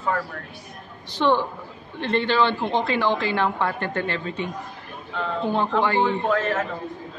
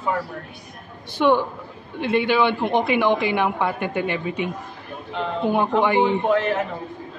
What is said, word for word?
farmer. So, later on, kung okay na okay na ang patent and everything, uh, kung ako ang ay... Ang goal po ay ano,